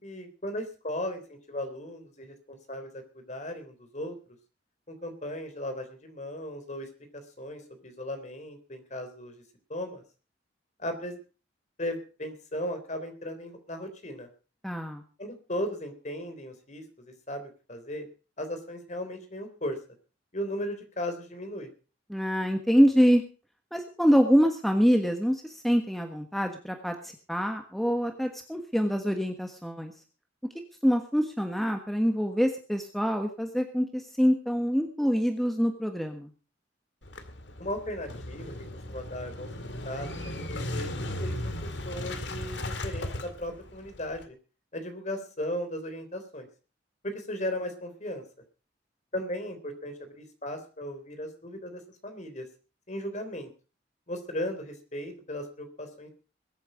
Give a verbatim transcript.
E quando a escola incentiva alunos e responsáveis a cuidarem um dos outros, com campanhas de lavagem de mãos ou explicações sobre isolamento em casos de sintomas, a pres- prevenção acaba entrando em ro- na rotina. Tá. Quando todos entendem os riscos e sabem o que fazer, as ações realmente ganham força e o número de casos diminui. Ah, entendi. Mas e quando algumas famílias não se sentem à vontade para participar ou até desconfiam das orientações? O que costuma funcionar para envolver esse pessoal e fazer com que se sintam incluídos no programa? Uma alternativa que costuma dar bons resultados é incluir líderes ou pessoas de referência da própria comunidade na divulgação das orientações, porque isso gera mais confiança. Também é importante abrir espaço para ouvir as dúvidas dessas famílias, sem julgamento, mostrando respeito pelas preocupações